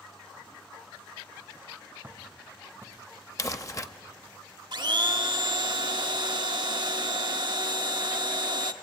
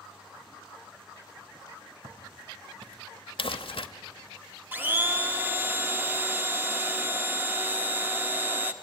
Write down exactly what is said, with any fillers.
(no speech)